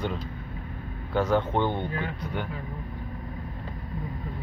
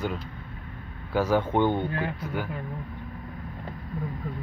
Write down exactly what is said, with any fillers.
Қазір газа қойылып кетті да.